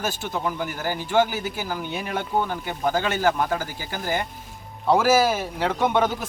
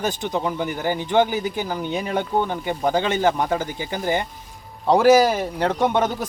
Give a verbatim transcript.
ಆದಷ್ಟು ತೊಗೊಂಡು ಬಂದಿದ್ದಾರೆ. ನಿಜವಾಗ್ಲೂ ಇದಕ್ಕೆ ನಾನು ಏನು ಹೇಳೋಕ್ಕೂ ನನಗೆ ಪದಗಳಿಲ್ಲ ಮಾತಾಡೋದಕ್ಕೆ. ಯಾಕಂದರೆ ಅವರೇ ನಡ್ಕೊಂಬರೋದಕ್ಕೂ